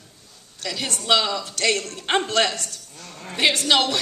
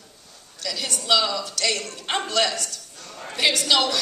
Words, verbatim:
and his love daily. I'm blessed. There's no way